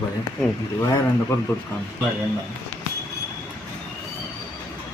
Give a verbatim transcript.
Itu air yang dapat berkan.